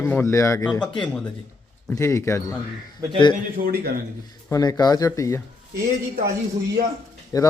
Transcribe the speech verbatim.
ਮੁੱਲ ਆ ਗਏ ਪੱਕੇ ਮੁੱਲ ਜੀ ਠੀਕ ਹੈ ਜੀ ਹਾਂਜੀ ਬੱਚਿਆਂ ਨੂੰ ਛੋੜ ਹੀ ਕਰਾਂਗੇ ਜੀ ਹੁਣ ਇੱਕ ਆ ਝੋਟੀ ਆ ਇਹ ਜੀ ਤਾਜੀ ਸੂਈ ਆ ਇਹਦਾ